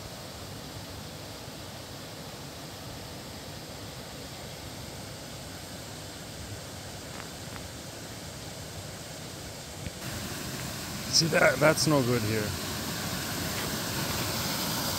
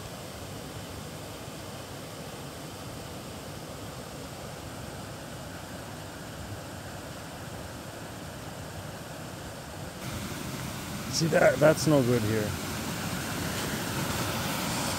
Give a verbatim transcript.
See that? That's no good here.